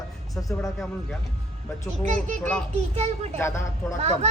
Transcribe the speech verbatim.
सबसे बड़ा क्या मालूम क्या, बच्चों को थोड़ा ज़्यादा थोड़ा कम